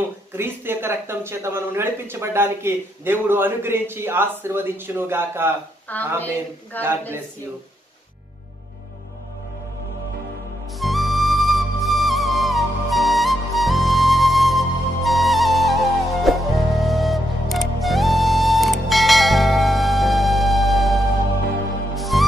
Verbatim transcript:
క్రీస్తు యొక్క రక్తం చేత మనం నడిపించబడడానికి దేవుడు అనుగ్రహించి ఆశీర్వదించును గాక. ఆమేన్. God bless you.